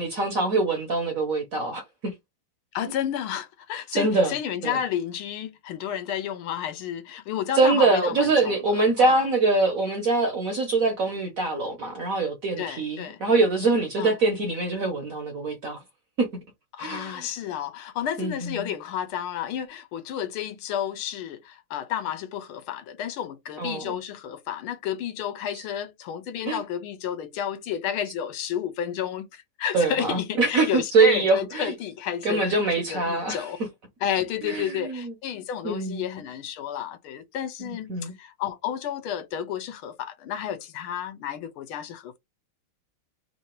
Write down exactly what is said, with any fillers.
你常常会闻到那个味道。啊，真的啊？所以真的，所以你们家的对。邻居很多人在用吗？还是因为我知道大真的，就华北都蛮是你我们常家嗯，那个我们家我们是住在公寓大楼嘛，然后有电对梯，对，然后有的时候你就在嗯。电梯里面就会闻到那个味道。啊，是哦，哦，那真的是有点嗯，夸张了，因为我住的这一州是呃大麻是不合法的，但是我们隔壁州哦，是合法。那隔壁州开车从这边到隔壁州的交界大概只有十五分钟，所对啊，以有所以有些人就会特地开车根本就没去隔壁差。州。哎，对对对对，所以这种东西也嗯，很难说啦，对。但是嗯哼。哦，欧洲的德国是合法的，那还有其他哪一个国家是合